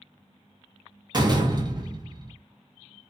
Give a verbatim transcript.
(no speech)